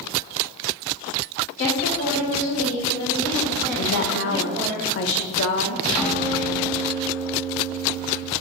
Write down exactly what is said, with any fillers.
Just before you sleep, let me understand that how important I should die.